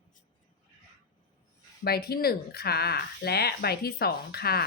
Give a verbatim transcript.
ใบที่หนึ่งค่ะและใบที่สองค่ะ